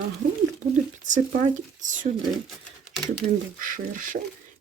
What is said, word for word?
А ґрунт буду підсипати сюди, щоб він був ширше.